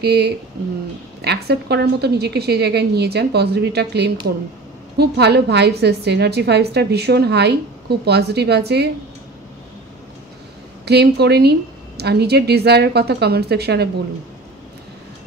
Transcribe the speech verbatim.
কে accept করার মতো নিজেকে সেই জায়গায় নিয়ে যান, পজিটিভিটিটা ক্লেম করুন। খুব ভালো ভাইবস এসছে, এনার্জি ভাইবসটা ভীষণ হাই, খুব পজিটিভ আছে, ক্লেম করে নিন। আর নিজের ডিজায়ারের কথা কমেন্ট সেকশানে বলুন।